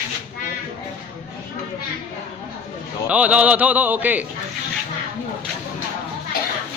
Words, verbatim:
Rồi rồi rồi thôi thôi ok.